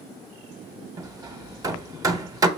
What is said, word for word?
(no speech)